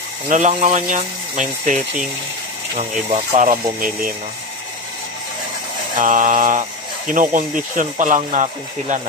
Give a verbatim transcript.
Ano lang naman yan, mindsetting ng iba para bumili na. Ah, uh, kinokondisyon pa lang natin sila na